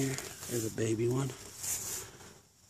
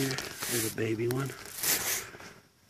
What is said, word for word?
There's a baby one.